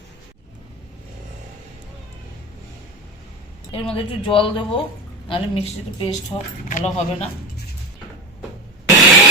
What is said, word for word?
এর মধ্যে একটু জল দেবো, নাহলে মিক্সিতে পেস্ট ভালো হবে না।